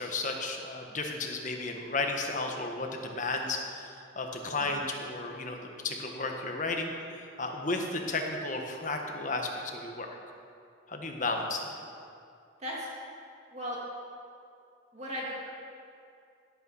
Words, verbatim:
of such uh, differences, maybe in writing styles or what the demands of the client or you know the particular work you're writing, uh, with the technical or practical aspects of your work? How do you balance that? That's well, what I